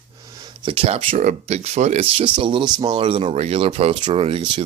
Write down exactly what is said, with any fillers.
The capture of Bigfoot, it's just a little smaller than a regular poster. You can see